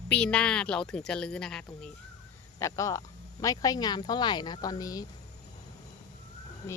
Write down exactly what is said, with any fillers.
ปีหน้าเราถึงจะรื้อนะคะตรงนี้แต่ก็ไม่ค่อยงามเท่าไหร่นะตอนนี้